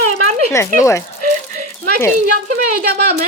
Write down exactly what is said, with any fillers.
บ้านนี่น่ะรวยมาขี้ยอมขึ้นมาจะบ้าไหม